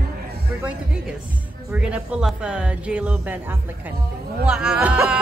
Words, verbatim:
We're going to Vegas. We're gonna pull off a J Lo Ben Affleck kind of thing. Wow!